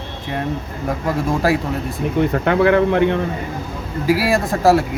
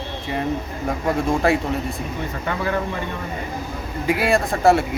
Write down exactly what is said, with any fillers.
ਚੈਨ ਲਗਭਗ ਦੋ ਢਾਈ ਤੋਲੇ ਦੀ ਸੀ। ਕੋਈ ਸੱਟਾਂ ਵਗੈਰਾ ਵੀ ਮਾਰੀਆਂ ਉਹਨਾਂ ਨੇ? ਡਿੱਗੇ ਆ ਤਾਂ ਸੱਟਾਂ ਲੱਗੀਆਂ।